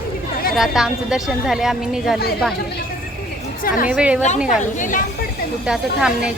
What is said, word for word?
तर आता आमचं दर्शन झाले, आम्ही निघालो बाहेर. आम्ही वेळेवर निघालो, कुठं असं थांबण्याची